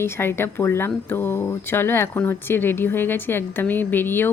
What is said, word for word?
এই শাড়িটা পরলাম। তো চলো এখন হচ্ছে রেডি হয়ে গেছি, একদমই বেরিয়েও